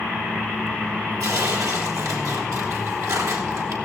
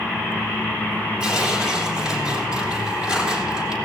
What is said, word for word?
(no speech)